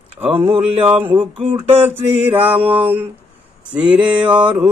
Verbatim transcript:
अमूल्य मुकुट श्री राम सिरे और